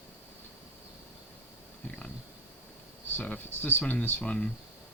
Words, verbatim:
Hang on. So if it's this one and this one,